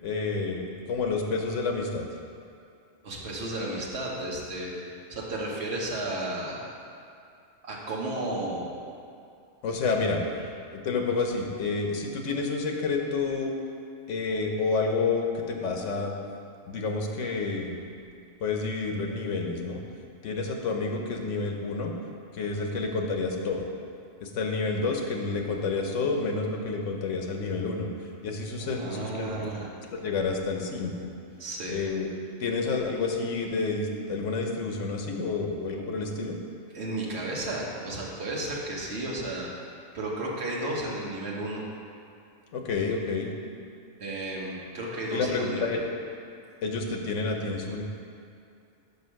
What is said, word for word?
eh, como los pesos de la amistad. Los pesos de la amistad, este, o sea, ¿te refieres a, a cómo? O sea, mira, te lo pongo así, eh, si tú tienes un secreto eh, o algo que te pasa, digamos que puedes dividirlo en niveles, ¿no? Tienes a tu amigo que es nivel uno, que es el que le contarías todo. Está el nivel dos, que le contarías todo, menos lo que le contarías al nivel uno. Y así sucede, ah. hasta llegar hasta el cinco. Sí. Eh, ¿Tienes algo así de alguna distribución así o, o algo por el estilo? En mi cabeza, o sea, puede ser que sí, o sea, pero creo que hay dos en el nivel uno. Ok, ok. Eh, creo que hay dos. Y la pregunta es, ¿ellos te tienen a ti en su